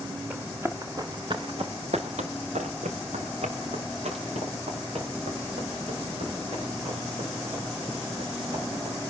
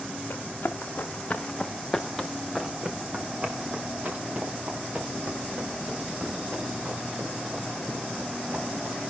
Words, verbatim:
(no speech)